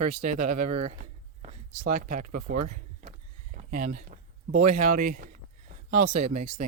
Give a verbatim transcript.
first day that I've ever slack packed before, and boy howdy, I'll say it makes things